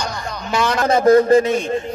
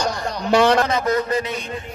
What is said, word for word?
माना ना बोलते नहीं।